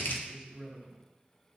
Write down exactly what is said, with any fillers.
is irrevocable.